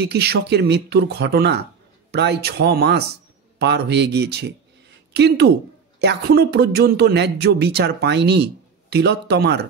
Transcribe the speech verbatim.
চিকিৎসকের মৃত্যুর ঘটনা প্রায় ছ মাস পার হয়ে গিয়েছে, কিন্তু এখনো পর্যন্ত ন্যায্য বিচার পায়নি তিলোত্তমার